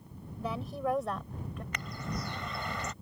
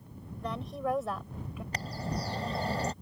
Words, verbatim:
Then he rose up.